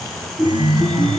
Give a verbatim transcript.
(no speech)